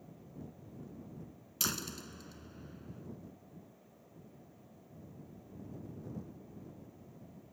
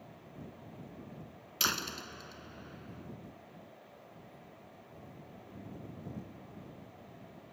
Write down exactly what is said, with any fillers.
(no speech)